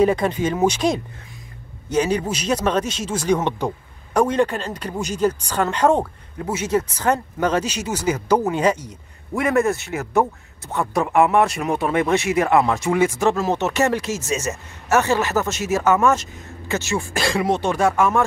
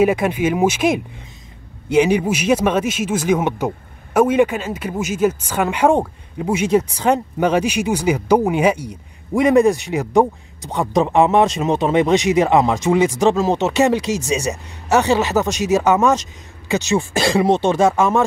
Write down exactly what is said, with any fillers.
الا كان فيه المشكل يعني البوجيات ما غاديش يدوز ليهم الضوء، او الا كان عندك البوجي ديال التسخان محروق، البوجي ديال التسخان ما غاديش يدوز ليه الضوء نهائيا. وإلا ما دازش ليه الضوء تبقى تضرب امارش، الموتور ما يبغيش يدير امارش، تولي تضرب الموتور كامل كيتزعزع. اخر لحظه فاش يدير امارش كتشوف الموتور دار امارش